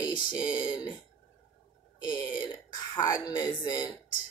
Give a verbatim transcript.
in cognizant